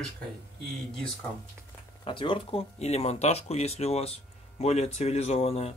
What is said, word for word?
крышкой и диском отвертку или монтажку, если у вас более цивилизованная.